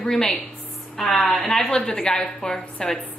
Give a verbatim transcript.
roommates, uh, and I've lived with a guy before, so it's